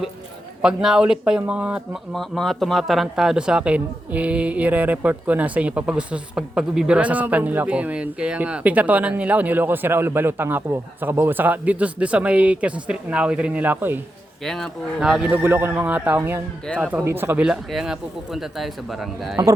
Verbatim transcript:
Pag naulit pa yung mga mga, mga tumatarantado sa akin, i-re-report ko na sa inyo pag gusto pag pagbibiro sa saktan nila ko. Pigtatawanan nila ako, niloko si Raul Balutang ako. Saka bawa saka dito, dito sa may Quezon Street, naawit rin nila ako eh. Kaya nga po, nakaginugulo ko ng mga taong yan. Kaya sa po, dito sa kabila. Kaya nga po pupunta tayo sa barangay.